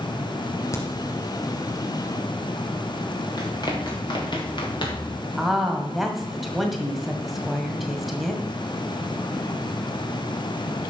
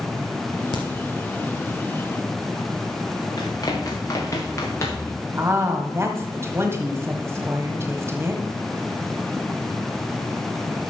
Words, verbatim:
Ah, that's the twentieth at the Squire tasting it.